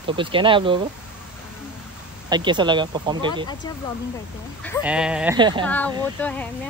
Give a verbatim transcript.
तो कुछ कहना है आप लोगों को? आज कैसा लगा परफॉर्म करके? अच्छा ब्लॉगिंग करते हैं। हाँ वो तो है। मैं